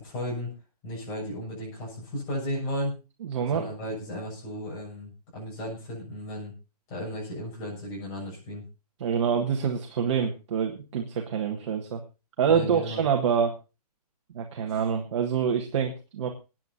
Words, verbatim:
verfolgen. Nicht, weil die unbedingt krassen Fußball sehen wollen, sondern, sondern weil die es einfach so ähm, amüsant finden, wenn da irgendwelche Influencer gegeneinander spielen. Ja, genau, das ist ja das Problem. Da gibt es ja keine Influencer. Also Ja, doch schon, genau. aber ja, keine Ahnung. Also ich denke,